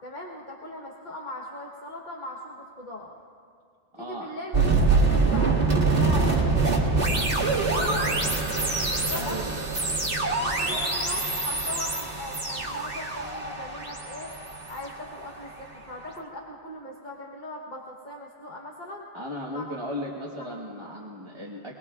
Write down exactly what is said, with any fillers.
تمام، وتاكلها مسلوقه مع شويه سلطه مع شوربه خضار. تيجي آه. بالليل عايز تاكل اكل صحي فتاكل الاكل كله مسلوق، تعمل لها بطاطسيه مسلوقه مثلا. انا ممكن اقول لك مثلا عن الاكل